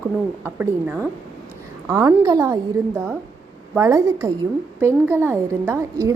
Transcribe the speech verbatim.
அப்படின்னா ஆண்களாக இருந்தால் வலது கையும் பெண்களாக இருந்தால்